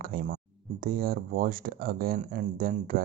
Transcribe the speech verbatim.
kaima. They are washed again and then dried.